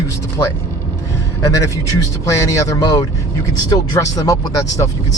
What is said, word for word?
choose to play. And then if you choose to play any other mode, you can still dress them up with that stuff. You can